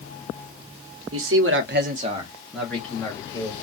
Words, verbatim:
You see what our peasants are, Maverick and Maverick.